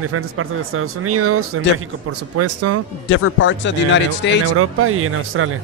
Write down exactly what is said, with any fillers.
Diferentes partes de Estados Unidos, en Dif México, por supuesto. Different parts of the United en, States. En Europa y en Australia.